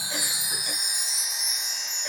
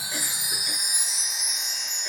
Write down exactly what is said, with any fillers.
(no speech)